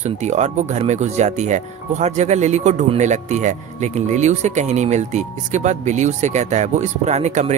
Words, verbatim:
सुनती और वो घर में घुस जाती है। वो हर जगह लिली को ढूंढने लगती है, लेकिन लिली उसे कहीं नहीं मिलती। इसके बाद बिली उससे कहता है वो इस पुराने कमरे